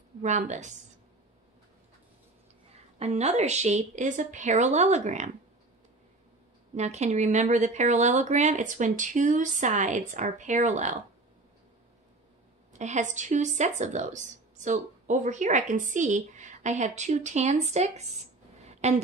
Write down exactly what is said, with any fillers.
rhombus. Another shape is a parallelogram. Now, can you remember the parallelogram? It's when two sides are parallel. It has two sets of those. So over here I can see I have two tan sticks, and